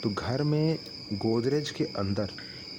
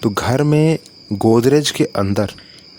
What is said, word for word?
तो घर में गोदरेज के अंदर